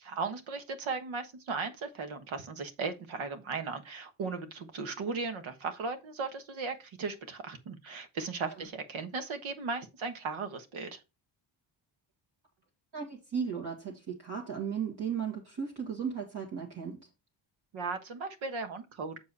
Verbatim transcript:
Erfahrungsberichte zeigen meistens nur Einzelfälle und lassen sich selten verallgemeinern. Ohne Bezug zu Studien oder Fachleuten solltest du sie eher kritisch betrachten. Wissenschaftliche Erkenntnisse geben meistens ein klareres Bild. Eigentlich Siegel oder Zertifikate, an min- denen man geprüfte Gesundheitszeiten erkennt? Ja, zum Beispiel der Hond Code